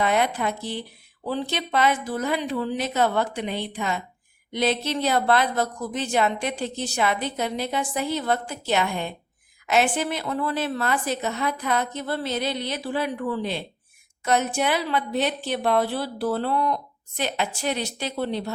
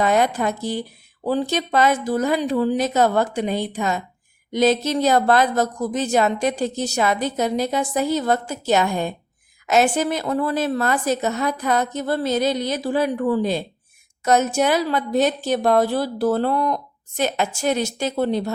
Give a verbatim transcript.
बताया था कि उनके पास दुल्हन ढूंढने का वक्त नहीं था, लेकिन यह बात बखूबी जानते थे कि शादी करने का सही वक्त क्या है। ऐसे में उन्होंने माँ से कहा था कि वह मेरे लिए दुल्हन ढूंढे। कल्चरल मतभेद के बावजूद दोनों से अच्छे रिश्ते को निभा